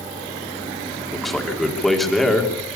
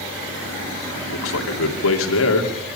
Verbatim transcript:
Looks like a good place there.